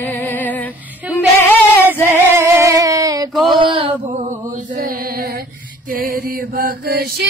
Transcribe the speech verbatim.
मेरे को भूसे तेरी बख्शी